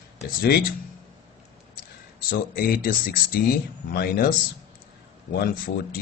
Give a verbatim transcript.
Let's do it. So eight is sixty minus one forty